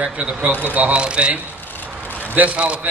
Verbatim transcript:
Director of the Pro Football Hall of Fame. This Hall of Fame